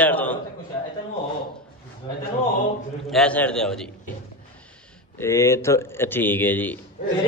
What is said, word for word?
ਇਹ ਸਾਈਡ ਤੇ ਆਓ ਜੀ। ਇਹ ਤੋਂ ਠੀਕ ਹੈ ਜੀ।